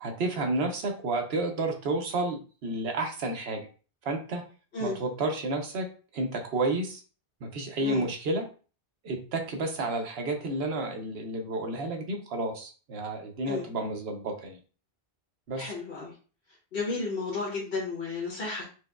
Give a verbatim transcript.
هتفهم نَفْسك وهتقدر توصل لأحسن حاجة، فأنت ما إمم، توتّرش نَفْسك، أنت كويس، ما فيش أي إمم، مشكلة، اتَّك بس على الحاجات اللي أنا ال اللي باقولها لك دي وخلاص، يع الدنيا إمم، هتبقى متضبّطة يعني، بس. حلو أوي. جميل الموضوع جدًا ونصايحك